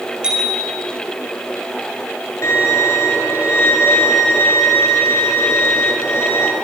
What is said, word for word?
(no speech)